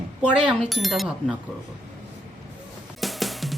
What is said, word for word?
পরে আমি চিন্তা ভাবনা করব।